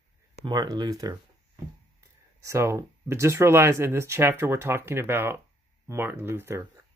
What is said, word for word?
Martin Luther. So, but just realize in this chapter we're talking about Martin Luther.